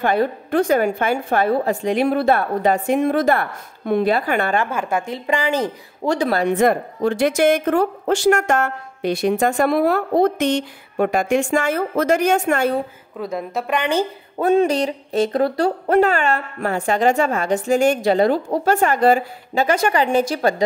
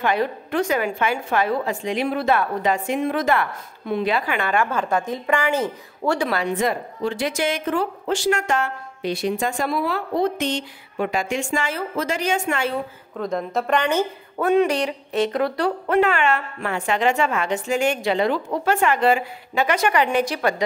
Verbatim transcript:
five to seven five five असलेली मृदा, उदासीन मृदा, मुंग्या खाणारा भारतातील प्राणी, उदमांजर, ऊर्जेचे एक रूप उष्णता, पेशींचा समूह ऊती, पोटातील स्नायू उदरीय स्नायू, कृदंत प्राणी उंदीर, एक ऋतू उन्हाळा, महासागराचा भाग असलेले एक जलरूप उपसागर, नकाशा काढण्याची पद्धत